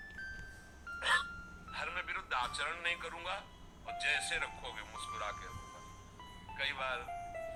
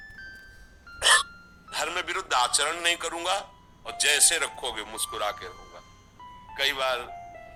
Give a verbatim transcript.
धर्म विरुद्ध आचरण नहीं करूंगा और जैसे रखोगे मुस्कुरा के रहूंगा। कई बार